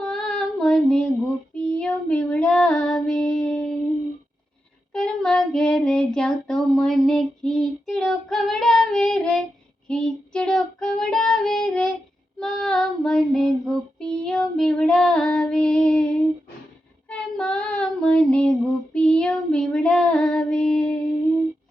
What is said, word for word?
મને ગોપીઓ બીવડાવે, કર્મા ઘેરે જાઉં તો મને ખીચડો ખવડાવે રે, ખીચડો ખવડાવે રે, માં મને ગોપીઓ બીવડાવે, હે માં મને ગોપીઓ બીવડાવે।